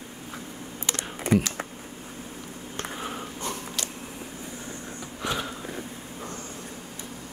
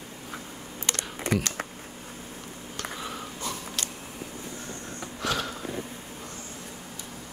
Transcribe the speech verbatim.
Hmm.